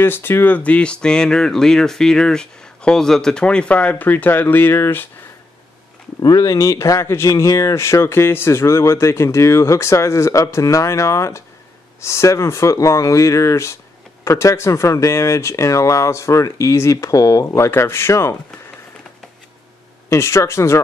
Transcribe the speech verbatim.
Just two of these standard leader feeders, holds up to twenty-five pre-tied leaders. Really neat packaging here. Showcase is really what they can do. Hook sizes up to nine aught, seven foot long leaders, protects them from damage, and allows for an easy pull like I've shown. Instructions are